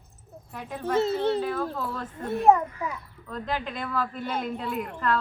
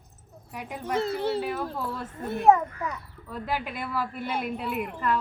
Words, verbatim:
కట్టెలు పచ్చి ఉండేవో పోగొస్తుంది వద్దంటేనేమో మా పిల్లలు ఇంటలేరు.